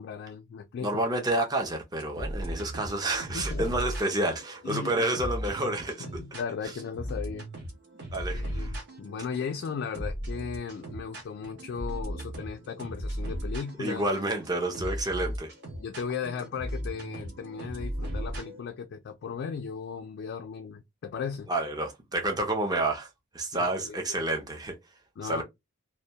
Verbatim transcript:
¿Me explico? Normalmente da cáncer, pero bueno, en esos casos es más especial. Los superhéroes son los mejores. La verdad es que no lo sabía. Vale. Bueno, Jason, la verdad es que me gustó mucho sostener esta conversación de película. Igualmente, pero estuvo excelente. Yo te voy a dejar para que te termines de disfrutar la película que te está por ver y yo voy a dormirme. ¿Te parece? Vale, bro. Te cuento cómo me va. Estás excelente. No. Salud.